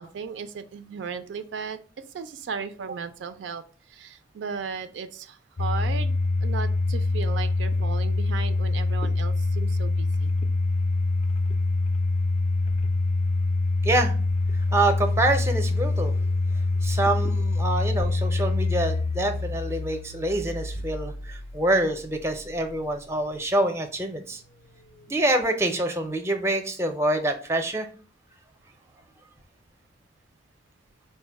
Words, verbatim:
Thing isn't inherently bad. It's necessary for mental health, but it's hard not to feel like you're falling behind when everyone else seems so busy. Yeah, uh, comparison is brutal. Some, uh, you know, social media definitely makes laziness feel worse because everyone's always showing achievements. Do you ever take social media breaks to avoid that pressure?